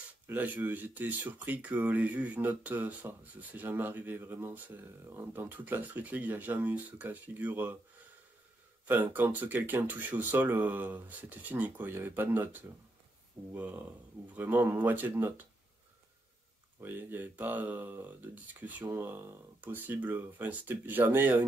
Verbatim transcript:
Là, j'étais surpris que les juges notent ça. C'est jamais arrivé, vraiment. Dans toute la Street League, il n'y a jamais eu ce cas de figure. Euh, enfin, quand quelqu'un touchait au sol, euh, c'était fini, quoi. Il n'y avait pas de notes. Ou, euh, ou vraiment moitié de notes. Vous voyez, il n'y avait pas euh, de discussion euh, possible. Enfin, c'était jamais une